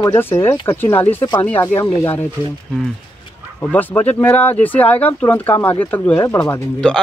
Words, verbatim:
वजह से कच्ची नाली से पानी आगे हम ले जा रहे थे और बस बजट मेरा जैसे आएगा तुरंत काम आगे तक जो है बढ़वा देंगे। तो